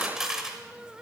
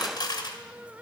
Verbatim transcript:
(no speech)